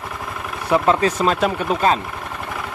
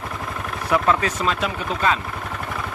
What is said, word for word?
seperti semacam ketukan.